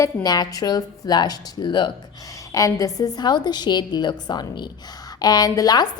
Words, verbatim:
that natural flushed look, and this is how the shade looks on me. And the last